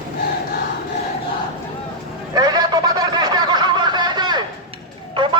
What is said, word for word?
এই যে তোমাদের দৃষ্টি আকর্ষণ করছে, এই যে তোমার